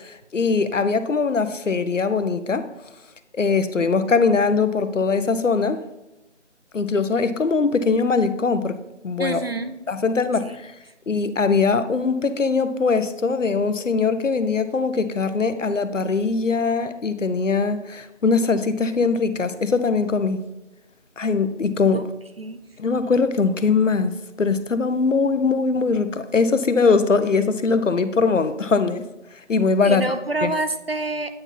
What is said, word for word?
y había como una feria bonita. Eh, estuvimos caminando por toda esa zona. Incluso es como un pequeño malecón, porque, bueno, Ujú. a frente al mar. Y había un pequeño puesto de un señor que vendía como que carne a la parrilla y tenía unas salsitas bien ricas. Eso también comí. Ay, y con, Ok. no me acuerdo con qué más, pero estaba muy, muy, muy rico. Eso sí me gustó y eso sí lo comí por montones. Y muy ¿Y barato no también. probaste